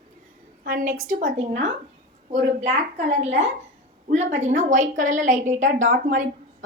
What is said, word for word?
and next பார்த்தீங்கன்னா ஒரு black கலரில் உள்ளே பார்த்தீங்கன்னா ஒயிட் கலரில் லைட் லைட்டாக டாட் மாதிரி